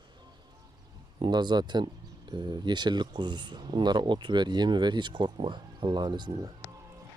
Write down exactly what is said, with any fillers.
Bunlar zaten e, yeşillik kuzusu. Bunlara ot ver, yemi ver, hiç korkma Allah'ın izniyle.